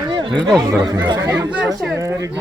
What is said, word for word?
Nie zdąży zaraz minąć.